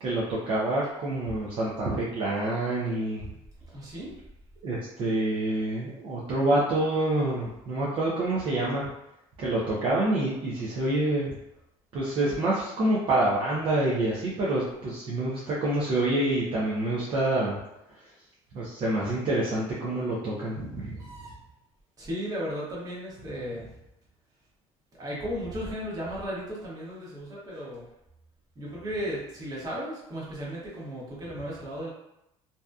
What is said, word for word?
que lo tocaba como Santa Fe Clan y ¿Ah, sí? este otro vato, no me acuerdo cómo se llama, que lo tocaban y, y sí se oye, pues es más como para banda y así, pero pues sí me gusta cómo se oye y también me gusta, pues se me hace interesante cómo lo tocan. Sí, la verdad también, este... Hay como muchos géneros ya más raritos también donde se usa, pero yo creo que si le sabes, como especialmente como tú que le mueves al lado del